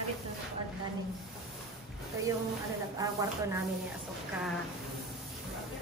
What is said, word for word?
Ito yung ano, uh, kwarto namin ni Asoka.